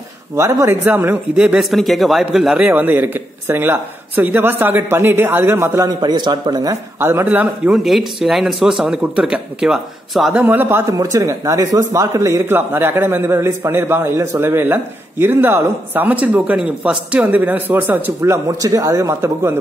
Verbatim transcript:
வரப்போற எக்ஸாம்லயும் இதே பேஸ் பண்ணி கேட்க வாய்ப்புகள் நிறைய வந்து இருக்கு. சரிங்களா? சோ இதை ஃபர்ஸ்ட் டார்கெட் பண்ணிட்டு அதுக்கு மத்தலாம் நீங்க படிக்க ஸ்டார்ட் பண்ணுங்க. அது மட்டும் இல்லாம unit eight nine and source வந்து கொடுத்துருக்கேன். ஓகேவா? சோ அதை முதல்ல பார்த்து முடிச்சிருங்க. நிறைய சோர்ஸ் மார்க்கெட்ல இருக்கலாம், நிறைய அகாடமி வந்து ரிலீஸ் பண்ணிருப்பாங்க, இல்லன்னு சொல்லவே இல்லை. இருந்தாலும் சமச்சீர் புக்கை நீங்க ஃபர்ஸ்ட் வந்து சோர்ஸா வச்சு ஃபுல்லா முடிச்சுட்டு அதுக்கு மத்த புக் வந்து